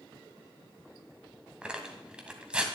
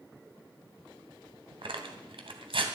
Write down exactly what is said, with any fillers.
(no speech)